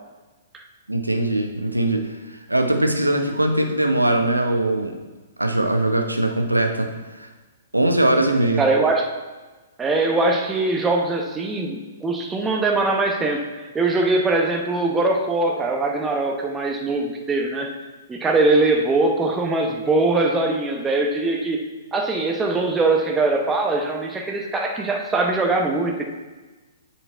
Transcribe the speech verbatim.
Entendi, entendi. É, eu tô pesquisando aqui quanto tempo demora, né, o a jo a jogatina completa. Onze horas e Cara, meia. eu acho, é, eu acho que jogos assim costumam demorar mais tempo. Eu joguei, por exemplo, o God of War, cara, o Ragnarok, que é o mais novo que teve, né? E, cara, ele levou por umas boas horinhas, né? Eu diria que, assim, essas onze horas que a galera fala, geralmente é aqueles caras que já sabem jogar muito,